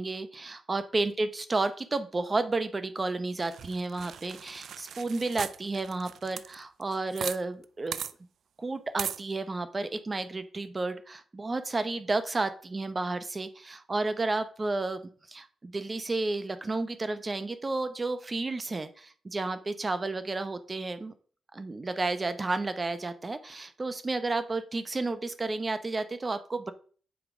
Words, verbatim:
गे और painted star की तो बहुत बड़ी-बड़ी कॉलोनीज़ आती हैं वहाँ पे। स्पूनबिल आती है वहाँ पर और अ, कूट आती है वहाँ पर, एक माइग्रेटरी बर्ड, बहुत सारी डक्स आती हैं बाहर से। और अगर आप अ, दिल्ली से लखनऊ की तरफ जाएँगे तो जो फील्ड्स हैं, जहाँ पे चावल वगैरह होते हैं, अ, लगाया जा धान लगाया जाता है, तो उसमें अगर आप ठीक से नोटिस करेंगे आते-जाते तो आपको ब